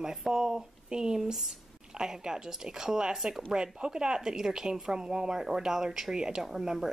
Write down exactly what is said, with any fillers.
my fall themes. I have got just a classic red polka dot that either came from Walmart or Dollar Tree. I don't remember